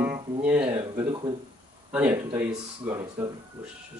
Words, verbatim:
Nie, według mnie... A nie, tutaj jest goniec, dobra.